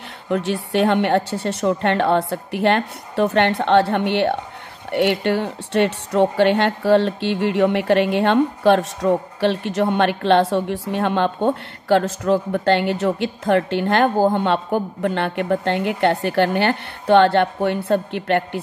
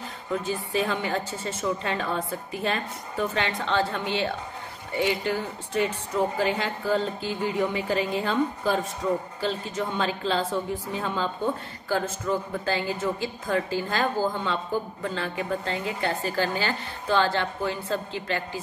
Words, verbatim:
और जिससे हमें अच्छे से शॉर्ट हैंड आ सकती है। तो फ्रेंड्स आज हम ये एट स्ट्रेट स्ट्रोक करे हैं, कल की वीडियो में करेंगे हम कर्व स्ट्रोक। कल की जो हमारी क्लास होगी उसमें हम आपको कर्व स्ट्रोक बताएंगे जो कि थर्टीन है, वो हम आपको बना के बताएंगे कैसे करने हैं। तो आज आपको इन सब की प्रैक्टिस